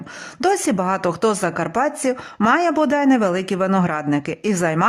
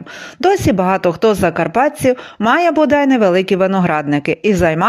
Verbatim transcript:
Досі багато хто з закарпатців має бодай невеликі виноградники і займає